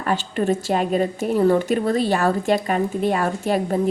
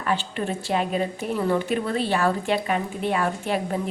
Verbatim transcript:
ಅಷ್ಟು ರುಚಿಯಾಗಿರುತ್ತೆ. ನೀವು ನೋಡ್ತಿರ್ಬೋದು ಯಾವ ರೀತಿಯಾಗಿ ಕಾಣ್ತಿದೆ, ಯಾವ ರೀತಿಯಾಗಿ ಬಂದಿದೆ.